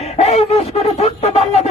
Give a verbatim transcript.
এই বিশ কোটি ছোট্ট বাংলাদেশ